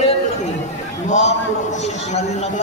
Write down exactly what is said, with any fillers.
মহাপুরুষের স্বাধীনতা